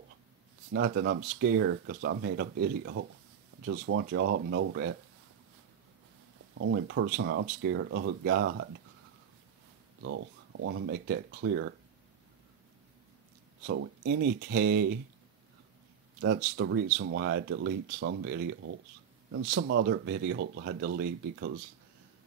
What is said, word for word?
It's not that I'm scared because I made a video. I just want y'all to know that. Only person I'm scared of is God. So I want to make that clear. So any K, that's the reason why I delete some videos. And some other videos I delete because